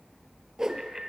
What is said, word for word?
(no speech)